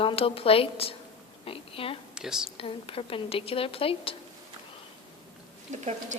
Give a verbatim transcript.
horizontal plate right here. Yes. And perpendicular plate. The perpendicular.